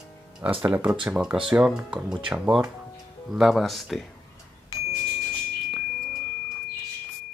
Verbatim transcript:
Hasta la próxima ocasión, con mucho amor. Namaste.